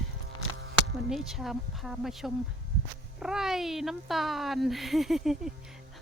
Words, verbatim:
วันนี้ชามพามาชมไร่น้ำตาล